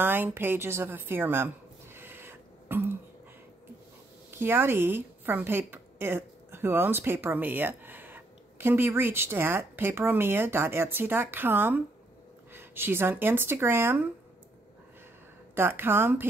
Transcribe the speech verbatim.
nine pages of ephemera. Kiati, from paper, who owns Paperomia, can be reached at paperomia dot etsy dot com. She's on Instagram dot com,